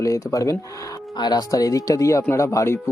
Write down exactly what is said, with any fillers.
চলে যেতে পারবেন। আর রাস্তার এদিকটা দিয়ে আপনারা বারুইপুর